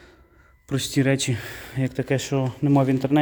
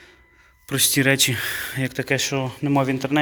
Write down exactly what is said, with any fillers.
прості речі, як таке, що нема в інтернеті.